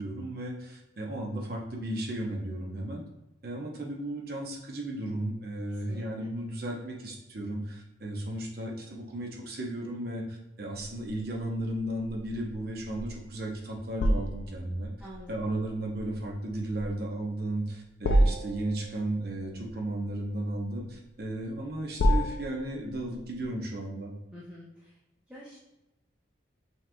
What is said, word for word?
diyorum ve, eee, o anda farklı bir işe yöneliyorum hemen. Eee, ama tabii bu can sıkıcı bir durum. Eee, yani Kesinlikle. bunu düzeltmek istiyorum. Eee, sonuçta kitap okumayı çok seviyorum ve, eee, aslında ilgi alanlarımdan da biri bu ve şu anda çok güzel kitaplar da aldım kendime. Eee, Anladım. aralarında böyle farklı dillerde aldığım, eee, işte yeni çıkan, eee, Türk romanlarından aldığım. Eee, ama işte yani dağılıp gidiyorum şu anda. Hı hı. Ya, ş